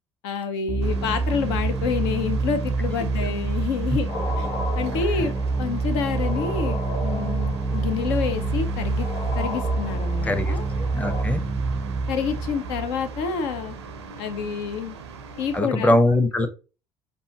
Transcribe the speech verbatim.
అవి పాత్రలు మాడిపోయినాయి, ఇంట్లో తిట్లు పడ్డాయి. అంటే పంచదారని హ్మ్, గిన్నెలో ఏసి కరిగి కరిగిస్తున్నాననమాట. కరిగిచ్చి. ఓకే. కరిగిచ్చిన తర్వాత అది టీ అదొక పొడ బ్రౌన్ కలర్